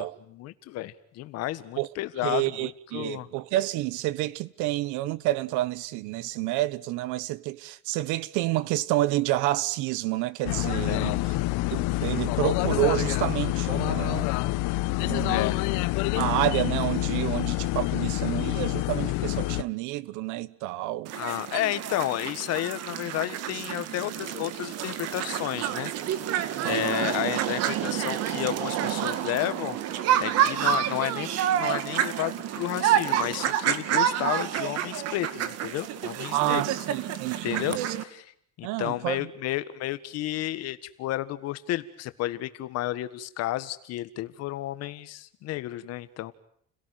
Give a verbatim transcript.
Muito, velho. Demais, muito porque, pesado. Muito... Porque assim, você vê que tem... Eu não quero entrar nesse, nesse mérito, né? Mas você, te, você vê que tem uma questão ali de racismo, né? Quer dizer, é. ele, ele procurou justamente... É, a área, né? Onde, onde tipo, a polícia não ia, justamente porque só tinha negro, né? E tal. Ah, é, então, isso aí, na verdade, tem até outras, outras interpretações, né? É, a, a interpretação que algumas pessoas levam é que não, não, é, nem, não é nem levado pro racismo, mas sim que ele gostava de homens pretos, entendeu? Homens ah, negros, sim, entendeu? Então, ah, meio, meio, meio que, tipo, era do gosto dele. Você pode ver que a maioria dos casos que ele teve foram homens negros, né? Então,